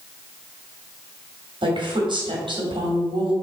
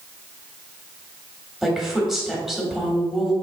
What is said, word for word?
like footsteps upon wool.